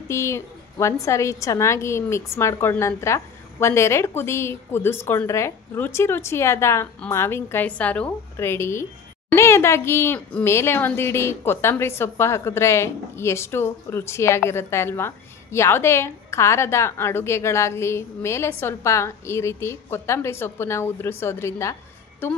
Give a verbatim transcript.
ಒಂದು ಸಾರಿ ಚೆನ್ನಾಗಿ ಮಿಕ್ಸ್ ಮಾಡ್ಕೊಂಡ ನಂತರ ಒಂದೆರಡು ಕುದಿ ಕುದಿಸ್ಕೊಂಡ್ರೆ ರುಚಿ ರುಚಿಯಾದ ಮಾವಿನಕಾಯಿ ಸಾರು ರೆಡಿ. ಕೊನೆಯದಾಗಿ ಮೇಲೆ ಒಂದಿಡಿ ಕೊತ್ತಂಬರಿ ಸೊಪ್ಪು ಹಾಕಿದ್ರೆ ಎಷ್ಟು ರುಚಿಯಾಗಿರುತ್ತೆ ಅಲ್ವಾ. ಯಾವುದೇ ಖಾರದ ಅಡುಗೆಗಳಾಗಲಿ ಮೇಲೆ ಸ್ವಲ್ಪ ಈ ರೀತಿ ಕೊತ್ತಂಬರಿ ಸೊಪ್ಪನ್ನ ಉದುರಿಸೋದ್ರಿಂದ ತುಂಬ